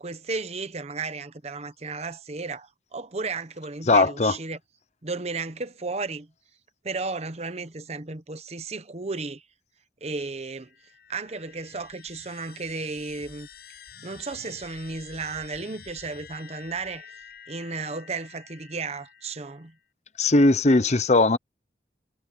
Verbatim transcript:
queste gite, magari anche dalla mattina alla sera, oppure anche volentieri Esatto. uscire, dormire anche fuori, però naturalmente sempre in posti sicuri e anche perché so che ci sono anche dei, mm, non so se sono in Islanda, lì mi piacerebbe tanto andare in eh, hotel fatti di ghiaccio. Sì, sì, ci sono.